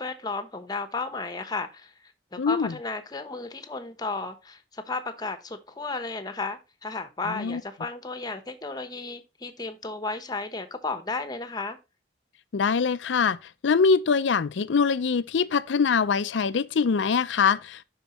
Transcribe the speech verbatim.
แวดล้อมของดาวเป้าหมายอะค่ะแล้วอืมก็พัฒนาเครื่องมือที่ทนต่อสภาพอากาศสุดขั้วเลยอะนะคะถ้าหากว่าอ๋อยากจะฟังตัวอย่างเทคโนโลยีที่เตรียมตัวไว้ใช้เนี่ยก็บอกได้เลยนะคะ ได้เลยค่ะแล้วมีตัวอย่างเทคโนโลยีที่พัฒนาไว้ใช้ได้จริงไหมอะคะ